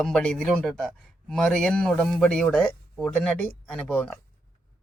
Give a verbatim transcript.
ഉടമ്പടി ഇതിലുണ്ട് കേട്ടോ. മറിയൻ ഉടമ്പടിയുടെ ഉടനടി അനുഭവങ്ങൾ.